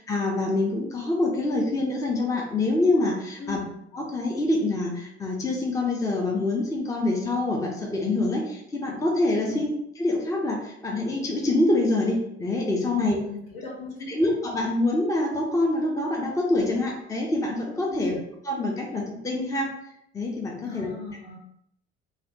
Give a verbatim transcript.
À, và mình cũng có một cái lời khuyên nữa dành cho bạn. Nếu như mà, à, Ừm. có cái ý định là, à, chưa sinh con bây giờ và muốn sinh con về sau và bạn sợ bị ảnh hưởng ấy, thì bạn có thể là suy Ừm. cái liệu pháp là bạn hãy đi chữa chứng từ bây giờ đi. Đấy, để sau này À, chủ động chứ. đến lúc mà bạn muốn và có con và lúc đó bạn đã có tuổi chẳng hạn, đấy, thì bạn vẫn có thể Ừm. là có con bằng cách là thụ tinh ha. Đấy, thì bạn có thể là À.